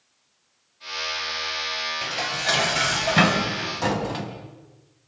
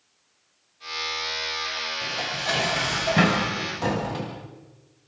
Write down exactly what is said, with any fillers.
(no speech)